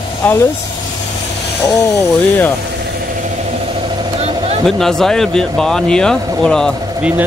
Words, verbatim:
alles. Oh, hier. Mit einer Seilbahn hier, oder wie nennt